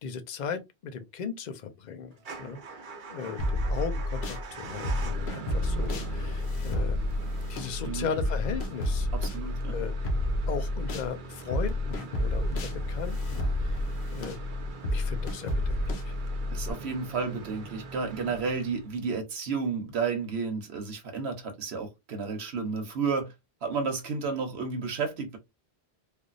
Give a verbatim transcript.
diese Zeit mit dem Kind zu verbringen, ne, äh, den Augenkontakt zu halten, einfach so, äh, dieses soziale Verhältnis, Absolut, ja. äh, auch unter Freunden oder unter Bekannten, äh, ich finde das sehr bedenklich. Ist auf jeden Fall bedenklich. Ge- Generell, die, wie die Erziehung dahingehend äh, sich verändert hat, ist ja auch generell schlimm. Ne? Früher hat man das Kind dann noch irgendwie beschäftigt,